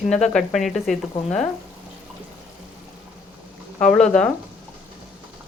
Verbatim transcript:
சின்னதாக கட் பண்ணிவிட்டு சேர்த்துக்கோங்க. அவ்வளோதான்.